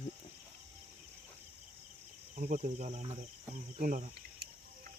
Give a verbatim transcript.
అనుకోతుంది కాదు మరి ఉంటుందా